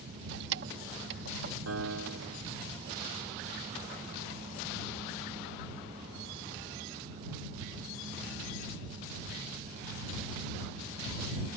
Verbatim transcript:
(no speech)